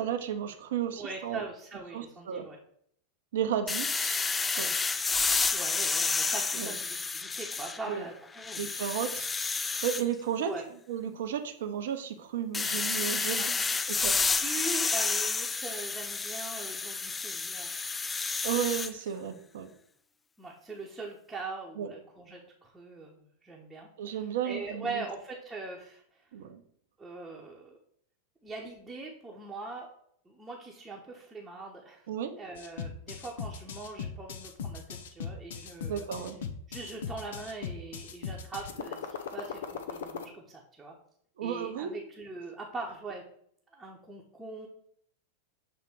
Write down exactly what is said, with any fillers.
Là, tu les manges crus aussi, Ouais, ça ça ça oui, les endives, ouais. les radis, ouais, Ouais, ouais, ouais, mais ça, c'est ça, c'est des crudités, quoi, à part le les carottes, ouais et les courgettes, Ouais. heu, les courgettes, tu peux manger aussi crues, mais j'aime mieux j'aime les carottes. Cru, à la limite, heu, j'aime bien, heu, dans une sauce blanche. Ouais, ouais, c'est vrai, ouais. Ouais, c'est le seul cas où Ouais. la courgette crue, heu, j'aime bien. J'aime bien le Et ouais, en fait, heu, ouais. heu, il y a l'idée pour moi, moi qui suis un peu flemmarde, Oui, heu, des fois quand je mange, j'ai pas envie de me prendre la tête, tu vois? Et je d'accord, ouais. juste je tends la main et et j'attrape, heu, ce qui passe et puis je mange comme ça, tu vois? Heu, Et oui, avec le à part, ouais, un concombre